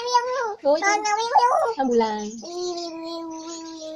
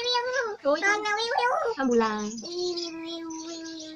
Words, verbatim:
Review. Thôi. Review. Không buồn lời.